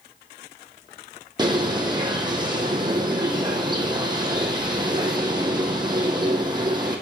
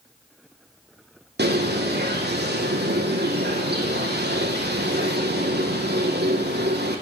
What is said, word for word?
(no speech)